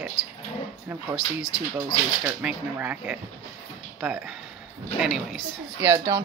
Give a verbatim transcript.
And of course these two bozos start making a racket. But anyways, yeah, don't